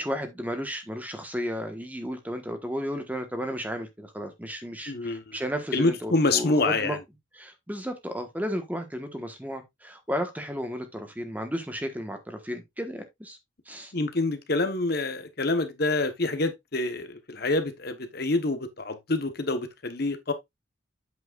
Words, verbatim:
واحد ما لوش ما لوش شخصية ييجي يقول طب أنت طب هو يقول له طب أنا طب أنا مش هاعمل كده خلاص، مش مش إمم. مش هانفذ اللي كلمته أنت تكون قُلته مسموعة وغض ب يعني. بالضبط آه، فلازم يكون واحد كلمته مسموعة وعلاقته حلوة ما بين الطرفين، ما عندوش مشاكل مع الطرفين، كده يعني بس. يمكن الكلام كلامك ده في حاجات في الحياة بت بتأيّده وبتعضّده كده وبتخلّيه ق